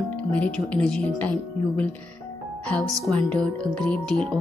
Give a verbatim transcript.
merit your energy and time, you will have squandered a great deal of